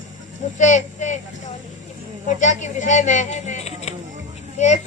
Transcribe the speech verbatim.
मुझसे प्रजा के विषय में